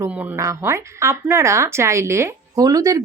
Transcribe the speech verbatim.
আক্রমণ না হয়। আপনারা চাইলে হলুদের